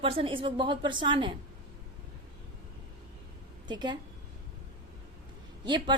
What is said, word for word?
Person इस वक्त बहुत परेशान है, ठीक है। ये